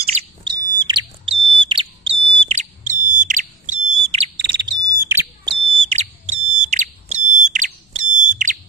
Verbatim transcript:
(no speech)